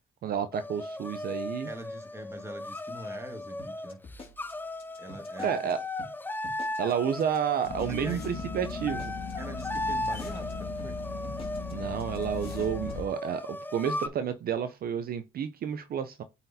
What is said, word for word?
quando ela atacou o SUS aí. Ela diz, é, mas ela disse que não é Ozempic, né? Ela, ela... É, ela, ela usa o Aliás, mesmo princípio ativo. Ela disse que fez bariátrica, não foi? Não, ela usou... O, o começo do tratamento dela foi Ozempic e musculação.